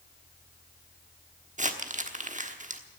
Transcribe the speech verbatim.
(no speech)